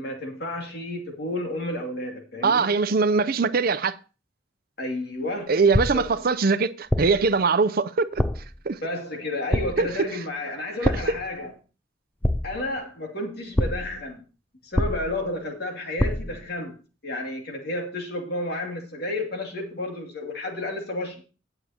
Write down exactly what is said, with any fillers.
ما تنفعش تكون ام لاولادك، فاهم؟ اه هي مش ما فيش ماتيريال حتى. ايوه يا باشا ما تفصلش جاكيت، هي كده معروفه. بس كده، ايوه كده ترجم معايا. انا عايز اقول لك على حاجه، انا ما كنتش بدخن بسبب علاقه دخلتها بحياتي، دخنت يعني. كانت هي بتشرب نوع معين من السجاير فانا شربت برضه، ولحد الان لسه بشرب.